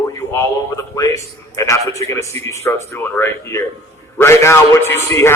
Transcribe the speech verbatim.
you all over the place, and that's what you're going to see these trucks doing right here. Right now, what you see